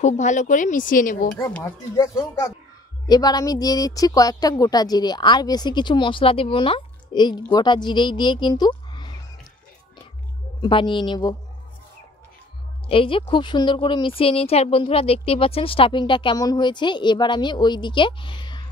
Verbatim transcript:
খুব ভালো করে মিশিয়ে নেব। এবার আমি দিয়ে দিচ্ছি কয়েকটা গোটা জিরে, আর বেশি কিছু মশলা দেব না, এই গোটা জিরেই দিয়ে কিন্তু বানিয়ে নেব। এই যে খুব সুন্দর করে মিশিয়ে নিয়েছি। আর বন্ধুরা দেখতেই পাচ্ছেন স্টাফিংটা কেমন হয়েছে। এবার আমি ওই দিকে